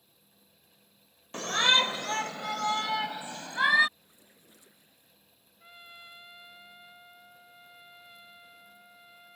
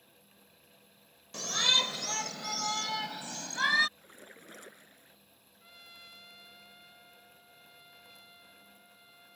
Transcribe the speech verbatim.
(no speech)